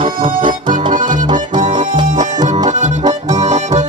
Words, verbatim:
(no speech)